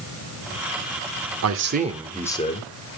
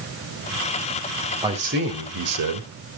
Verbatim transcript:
"I sing," he said.